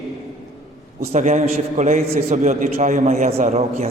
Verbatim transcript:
ustawiają się w kolejce i sobie odliczają, a ja za rok, ja